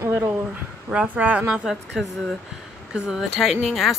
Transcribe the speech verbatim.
a little rough right now. If that's because of the because of the tightening aspect.